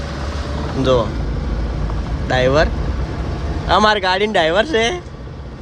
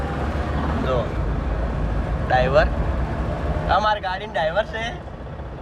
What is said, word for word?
જો ડ્રાઈવર, અમારી ગાડીનો ડ્રાઈવર છે.